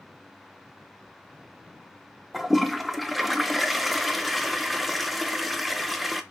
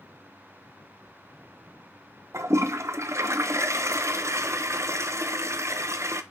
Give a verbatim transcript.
(no speech)